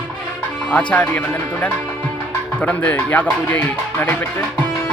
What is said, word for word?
ஆச்சாரிய வந்தனத்துடன் தொடர்ந்து யாக பூஜை நடைபெற்று